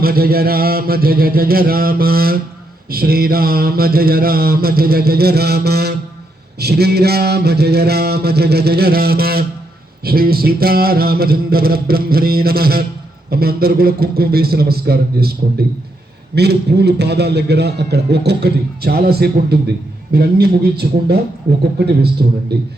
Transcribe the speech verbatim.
जय राम जय जय राम श्री राम जय राम जय जय राम श्री राम जय राम जय जय राम श्री सीतारामचंद्र परब्रह्मणे नमः। అమ్మ అందరూ కూడా కుంకుమ వేసి నమస్కారం చేసుకోండి. మీరు పూలు పాదాల దగ్గర అక్కడ ఒక్కొక్కటి చాలాసేపు ఉంటుంది, మీరు అన్ని ముగించకుండా ఒక్కొక్కటి వేస్తూ ఉండండి.